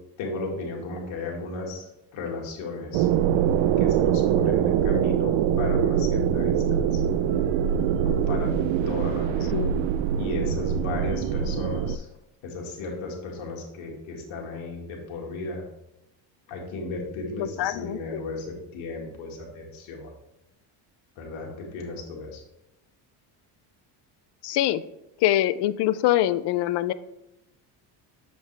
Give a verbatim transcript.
tengo la opinión como que hay algunas relaciones que se nos ponen en el camino para una cierta distancia, para toda la vida. Y esas varias personas, esas ciertas personas que, que están ahí de por vida, hay que invertirles ese dinero, ese tiempo, esa atención, ¿verdad? ¿Qué piensas tú de eso? Sí, que incluso en, en la manera